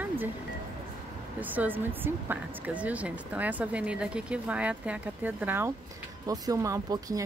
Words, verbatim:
Pessoas muito simpáticas, viu, gente? Então essa avenida aqui que vai até a catedral. Vou filmar um pouquinho